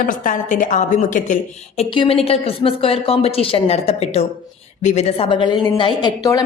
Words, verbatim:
പ്രസ്ഥാനത്തിന്റെ ആഭിമുഖ്യത്തിൽ ecumenical Christmas square competition നടത്തപ്പെട്ടു. വിവിധ സഭകളിൽ നിന്നായി എട്ടോളം